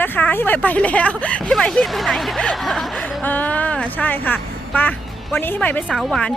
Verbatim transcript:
นะคะพี่ใหม่ไปแล้วพี่ใหม่รีบไปไหนเออใช่ค่ะป่ะวันนี้พี่ใหม่เป็นสาวหวาน